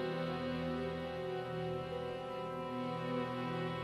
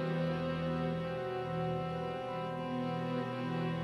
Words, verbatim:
(no speech)